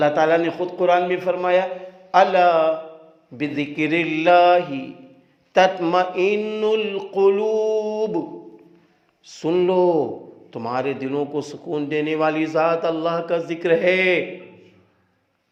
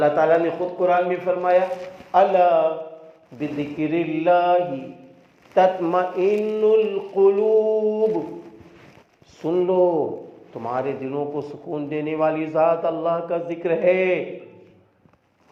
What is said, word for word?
अल्लाह ताला ने खुद कुरान में फरमाया, अला बिज़िक्रिल्लाहि तत्मइन्नुल कुलूब, सुन लो तुम्हारे दिलों को सुकून देने वाली ज़ात अल्लाह का जिक्र है।